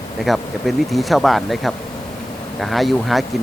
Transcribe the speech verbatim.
นะครับจะเป็นวิถีชาวบ้านนะครับจะหาอยู่หากิน